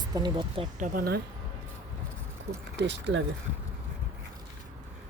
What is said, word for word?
পাকিস্তানি ভর্তা একটা বানায়, খুব টেস্ট লাগে।